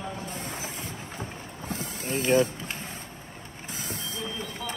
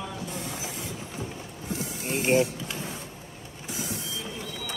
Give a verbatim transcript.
There you go.